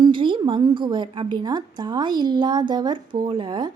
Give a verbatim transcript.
இன்றி மங்குவர் அப்படின்னா தாய் இல்லாதவர் போல